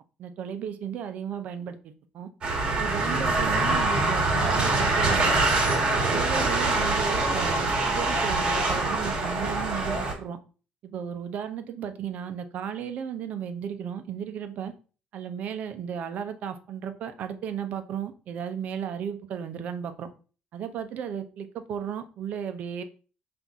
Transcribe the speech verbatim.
இந்த தொலைபேசி வந்து அதிகமா பயன்படுத்திட்டு இருக்கோம். இத பயன்படுத்துறதுனால நம்மளுக்கு விட்டுறோம். இப்போ ஒரு உதாரணத்துக்கு பார்த்தீங்கன்னா, அந்த காலையில வந்து நம்ம எந்திரிக்கிறோம். எந்திரிக்கிறப்ப அதில மேல இந்த அலாரத்த ஆஃப் பண்றப்ப, அடுத்து என்ன பார்க்குறோம்? ஏதாவது மேல அறிவிப்புகள் வந்திருக்கான்னு பார்க்குறோம். அத பார்த்துட்டு அத கிளிக்க போடுறோம். உள்ள அப்படியே